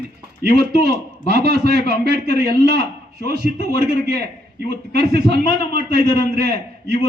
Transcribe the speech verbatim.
ಇವತ್ತು ಬಾಬಾ ಸಾಹೇಬ್ ಅಂಬೇಡ್ಕರ್ ಎಲ್ಲ ಶೋಷಿತ ವರ್ಗರಿಗೆ ಇವತ್ತು ಕರೆಸಿ ಸನ್ಮಾನ ಮಾಡ್ತಾ ಇದ್ದಾರೆ ಅಂದ್ರೆ ಇವತ್ತು